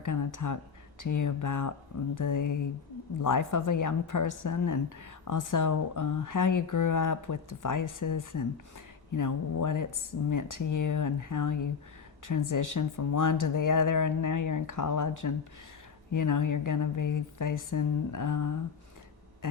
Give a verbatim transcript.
I'm going to talk to you about the life of a young person, and also uh, how you grew up with devices, and you know what it's meant to you, and how you transitioned from one to the other, and now you're in college, and you know you're going to be facing uh,